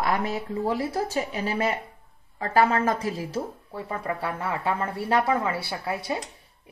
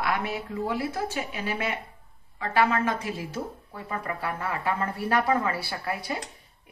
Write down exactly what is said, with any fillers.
આ મેં એક લુઓ લીધો છે, એને મેં અટામણ નથી લીધું, કોઈ પણ પ્રકારના અટામણ વિના પણ વણી શકાય છે,